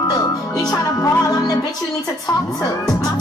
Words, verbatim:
You tryna brawl, I'm the bitch you need to talk to. My